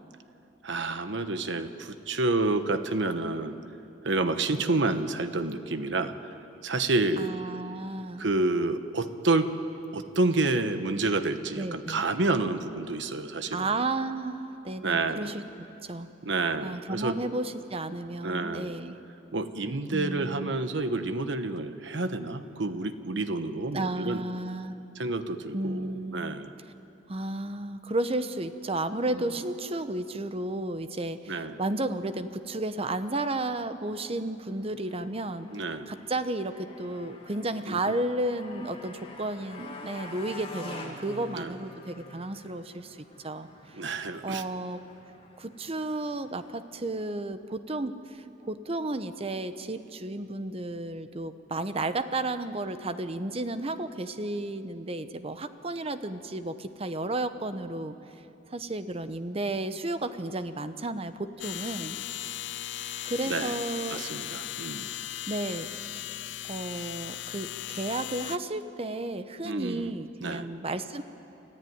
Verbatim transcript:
아 아무래도 이제 부축 같으면은 여기가 막 신축만 살던 느낌이라 사실 아. 그 어떨 어떤 게 문제가 될지 약간 네네. 감이 안 오는 부분도 있어요 사실은. 아 네네. 네. 그러실 수 있죠. 네. 아 그래서 경험해 보시지 네. 않으면 네. 뭐 '임대를 음. 하면서 이걸 리모델링을 해야 되나? 그 우리 우리 돈으로?' 뭐 이런 아. 생각도 들고. 네. 음. 아 그러실 수 있죠. 아무래도 신축 위주로 이제 네. 완전 오래된 구축에서 안 살아 보신 분들이라면 네. 갑자기 이렇게 또 굉장히 음. 다른 어떤 조건에 놓이게 되면 네. 그것만으로도 되게 당황스러우실 수 있죠. 네. 어 구축 아파트 보통 보통은 이제 집주인분들도 많이 낡았다라는 거를 다들 인지는 하고 계시는데 이제 뭐 학군이라든지 뭐 기타 여러 여건으로 사실 그런 임대 수요가 굉장히 많잖아요 보통은. 네. 그래서 맞습니다. 음. 네. 어 그 계약을 하실 때 흔히 음음. 네. 그냥 말씀